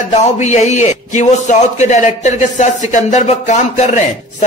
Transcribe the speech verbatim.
दांव भी यही है कि वो साउथ के डायरेक्टर के साथ सिकंदर पर काम कर रहे हैं।